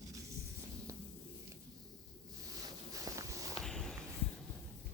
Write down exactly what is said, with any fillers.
(no speech)